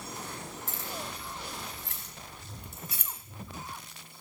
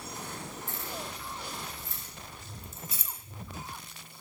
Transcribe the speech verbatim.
(no speech)